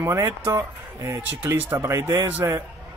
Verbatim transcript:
Monetto, eh, ciclista braidese,